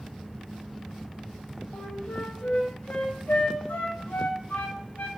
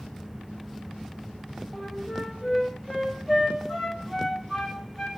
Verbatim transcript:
(no speech)